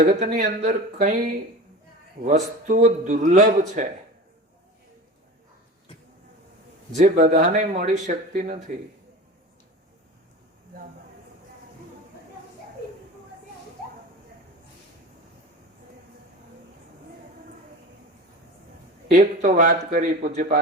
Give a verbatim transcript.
જગતની અંદર કઈ વસ્તુઓ દુર્લભ છે જે બધાને મળી શકતી નથી. એક તો વાત કરી પૂજ્યપાદ